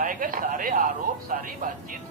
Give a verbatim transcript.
सारे आरोप, सारी बातचीत